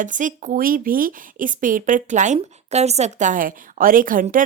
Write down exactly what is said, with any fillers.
से कोई भी इस पेड़ पर क्लाइंब कर सकता है और एक हंटर